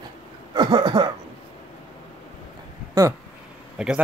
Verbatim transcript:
Huh. I guess that